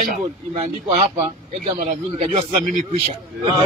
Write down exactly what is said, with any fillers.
Imeandikwa hapa Edgar Maravini, nikajua sasa mimi kwisha.